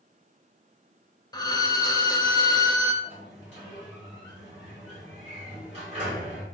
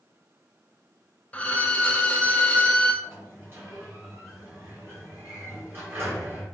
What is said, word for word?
(no speech)